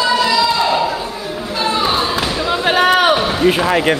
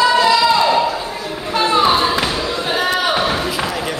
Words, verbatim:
Use your high again.